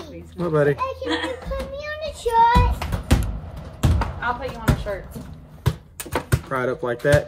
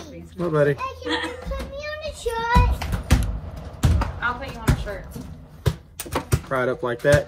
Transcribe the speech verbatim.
What, buddy? Hey, can you put me on a shirt? I'll put you on a shirt. Pry it up like that.